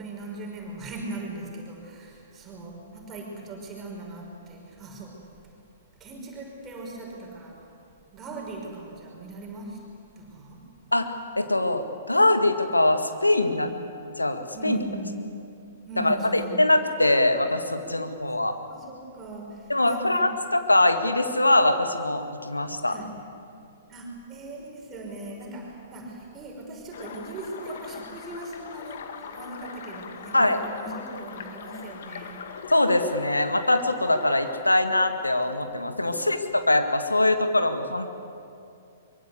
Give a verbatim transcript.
に何十年も前になるんですけど、そうまた行くと違うんだなって。あ、そう建築っておっしゃってたからガウディとかもじゃあ見られましたか？あ、えっとガウディとかはスペインになっちゃう。スペインになっちゃう。だから行ってなくて、私そっちの方は。そっか。でもフランスとかイギリスは私も行きました。はい、あ、えー、いいですよね。なんか、あ、いい、私ちょっとイギリスでやっぱ食事はそんなに合わなかったけど、やっぱりそういうところありますよね。そうですね。またちょっとだから行きたいなって思ってます。でもスイスとかやったらそういうところも